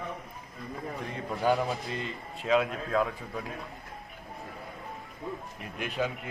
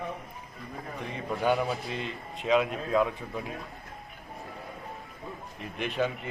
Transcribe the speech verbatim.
తిరిగి ప్రధానమంత్రి చేయాలని చెప్పి ఆలోచనతో ఈ దేశానికి